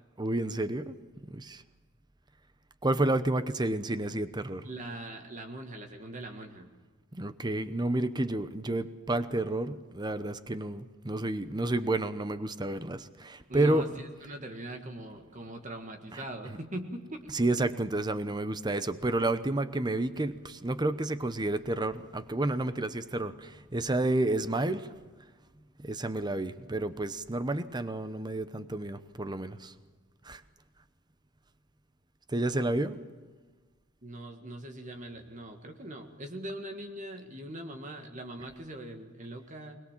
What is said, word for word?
Uy, ¿en serio? Uy. ¿Cuál fue la última que se vio en cine así de terror? La, la monja, la segunda de la monja. Ok, no, mire que yo, yo para el terror, la verdad es que no, no soy, no soy bueno, no me gusta verlas. No, Pero si es que uno termina como, como traumatizado. sí, exacto, entonces a mí no me gusta eso. Pero la última que me vi, que pues, no creo que se considere terror, aunque bueno, no mentira, sí es terror. Esa de Smile, esa me la vi, pero pues normalita, no, no me dio tanto miedo, por lo menos. ¿Usted ya se la vio? No, no sé si ya me la... No, creo que no. Es de una niña y una mamá. La mamá que se ve enloca